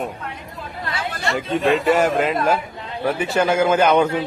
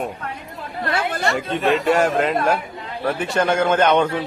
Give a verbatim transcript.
नक्की भेट द्या ब्रँडला. प्रतीक्षा नगर मध्ये आवर्जून